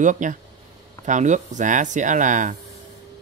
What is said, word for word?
nước nha. Phao nước giá sẽ là